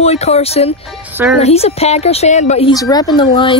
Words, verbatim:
Boy Carson. Sir. He's a Packers fan, but he's repping the Lions.